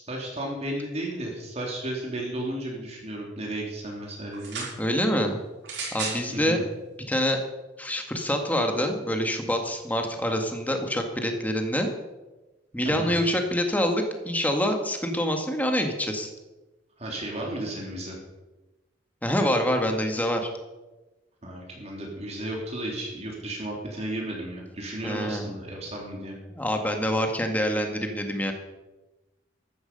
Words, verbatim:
Saç tam belli değil de saç süresi belli olunca bir düşünüyorum nereye gitsem vesaire diye. Öyle mi? Abi Hı hı. bizde bir tane fırsat vardı. Böyle Şubat, Mart arasında uçak biletlerinde. Milano'ya Aha. uçak bileti aldık. İnşallah sıkıntı olmazsa Milano'ya gideceğiz. Ha şey var mıydı senin vize? Aha, var var, bende vize var. Ha, ki bende vize yoktu da hiç yurt dışı muhabbetine girmedim ya. Düşünüyorum He. aslında yapsam mı diye. Abi bende varken değerlendireyim dedim ya.